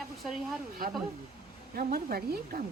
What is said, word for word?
આપણું શરીર સારું. અમારું ભાઈ કામ